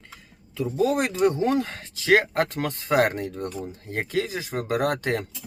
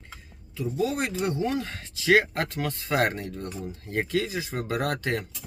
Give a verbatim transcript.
Турбовий двигун чи атмосферний двигун? Який же ж вибирати